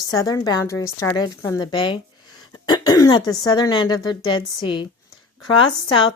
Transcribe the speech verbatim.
southern boundary started from the bay at the southern end of the Dead Sea, crossed south